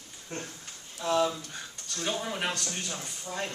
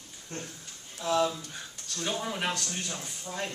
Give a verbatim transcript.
um, so we don't want to announce news on a Friday.